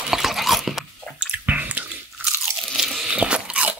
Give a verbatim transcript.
(no speech)